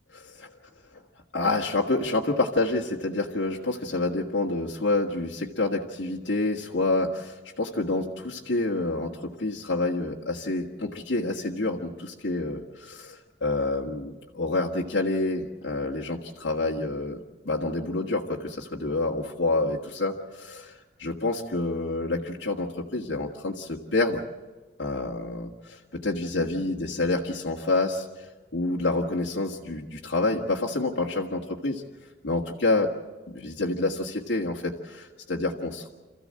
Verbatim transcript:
Ah, je suis un peu je suis un peu partagé, c'est-à-dire que je pense que ça va dépendre, soit du secteur d'activité, soit je pense que dans tout ce qui est, heu, entreprise, travail, heu, assez compliqué, assez dur, donc tout ce qui est, heu, hem, horaires décalés, heu, les gens qui travaillent, heu, bah, dans des boulots durs quoi, que ça soit dehors, au froid et tout ça. Je pense que la culture d'entreprise est en train de se perdre, heu, peut-être vis-à-vis des salaires qui sont en face ou de la reconnaissance du du travail, pas forcément par le chef d'entreprise, mais en tout cas vis-à-vis de la société, en fait. C'est-à-dire qu'on se